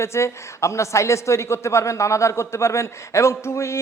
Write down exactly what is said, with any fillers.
আপনার সাইলেজ তৈরি করতে পারবেন, দানাদার করতে পারবেন এবং টু